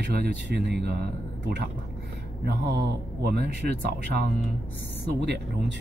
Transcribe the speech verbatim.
开车就去那个赌场了。然后我们是早上四五点钟去。